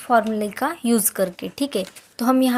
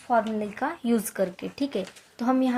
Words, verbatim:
फॉर्मूले का यूज़ करके, ठीक है। तो हम यहाँ